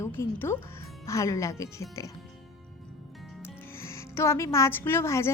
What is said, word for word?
কিন্তু ভালো লাগে খেতে। তো আমি মাছগুলো ভাজা